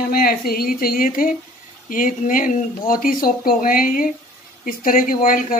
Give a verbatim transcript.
हमें ऐसे ही चाहिए थे। ये इतने बहुत ही सॉफ्ट हो गए हैं। ये इस तरह के बॉयल कर